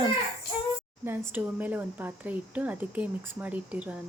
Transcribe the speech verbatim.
ನಾನು ಸ್ಟವ್ ಮೇಲೆ ಒಂದು ಪಾತ್ರೆ ಇಟ್ಟು ಅದಕ್ಕೆ ಮಿಕ್ಸ್ ಮಾಡಿ ಇಟ್ಟಿರೋ